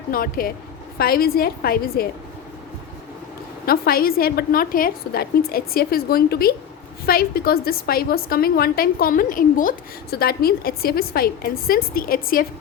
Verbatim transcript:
not here. five is here, five is here. Now five is here but not here, so that means H C F is going to be five, because this five was coming one time common in both, so that means H C F is five. And since the H C F